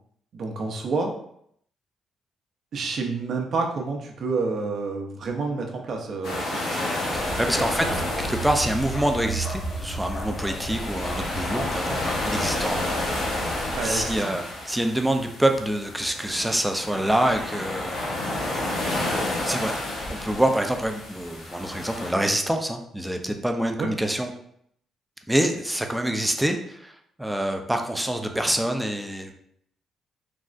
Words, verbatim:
Donc en soi, je sais même pas comment tu peux, heu, vraiment le mettre en place, heu Ouais, parce qu'en fait, quelque part, si un mouvement doit exister, que ce soit un mouvement politique ou un autre mouvement, peu importe, inexistant, Ouais, c'est si, heu, ça. s'il y a une demande du peuple de que ce que ça, ça soit là et que c'est vrai. On peut voir par exemple, ouais, heu, un autre exemple, la Résistance, hein. Ils avaient peut-être pas de moyens de Ouais. communication, mais ça a quand même existé, heu, par conscience de personnes et